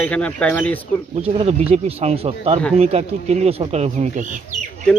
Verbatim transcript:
এখানে primary school বলছি, এখানে তো বিজেপির সাংসদ, তার ভূমিকা কি, কেন্দ্রীয় সরকারের ভূমিকা কি?